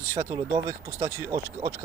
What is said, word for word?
światłolodowych w postaci oczka, oczka